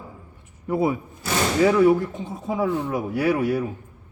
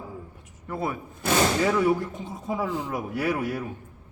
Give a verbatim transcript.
요거 얘로 여기 코너를 누르라고. 얘로 얘로